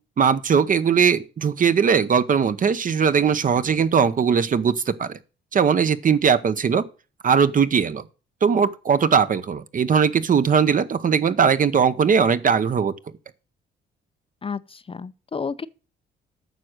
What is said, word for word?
মাপঝোঁক এগুলি ঢুকিয়ে দিলে গল্পের মধ্যে শিশুরা দেখবেন সহজে কিন্তু অঙ্কগুলো আসলে বুঝতে পারে। যেমন এই যে তিনটি আপেল ছিল, আরো দুইটি এলো, তো মোট কতটা আপেল হলো, এই ধরনের কিছু উদাহরণ দিলে তখন দেখবেন তারা কিন্তু অঙ্ক নিয়ে অনেকটা আগ্রহ বোধ করবে। আচ্ছা। তো ওকে